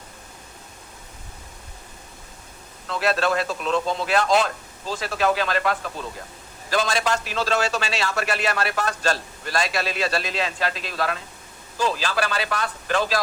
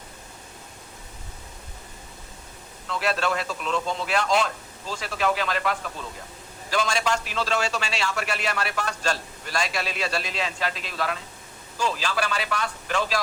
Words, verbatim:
हो गया, द्रव है तो क्लोरोफॉर्म हो गया, और ठोस है तो क्या हो गया हमारे पास, कपूर हो गया। जब हमारे पास तीनों द्रव है तो मैंने यहाँ पर क्या लिया, हमारे पास जल, विलायक क्या ले लिया, जल ले लिया, एनसीईआरटी के उदाहरण है। तो यहाँ पर हमारे पास द्रव क्या